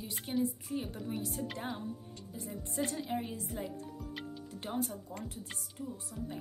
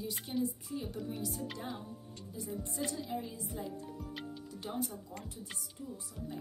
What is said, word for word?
your skin is clear, but when you sit down, there's like certain areas like the downs have gone to the stool or something.